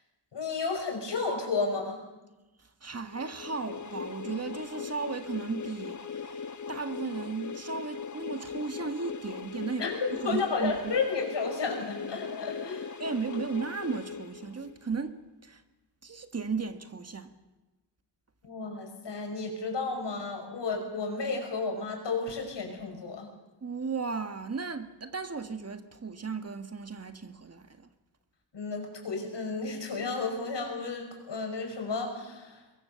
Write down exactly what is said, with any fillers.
你有很跳脱吗？还好吧，我觉得就是稍微可能比大部分人稍微那么抽象一点点，但也不抽象好像是挺抽象的。也没有没有那么抽象，就可能一点点抽象。哇塞，你知道吗？我我妹和我妈都是天秤座。哇，那但是我其实觉得土象跟风象还挺合得来的。嗯，土嗯土象和风象不是呃那个什么